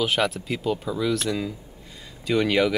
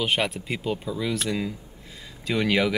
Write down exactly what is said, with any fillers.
Shots of people perusing, doing yoga.